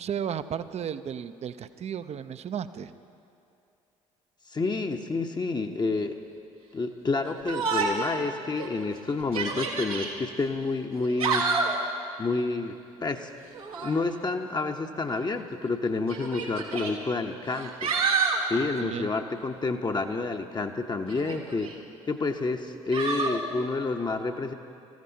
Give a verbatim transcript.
Sebas, aparte del, del, del castigo que me mencionaste? Sí, sí, sí. Eh, claro que el problema es que en estos momentos pues no es que estén muy, muy, muy, pues, no están a veces tan abiertos, pero tenemos el Museo Arqueológico de Alicante, ¿sí? El Museo de Arte Contemporáneo de Alicante también, que, que pues es eh, uno de los más representativos